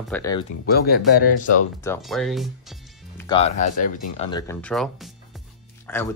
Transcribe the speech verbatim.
but everything will get better, so don't worry. God has everything under control. And with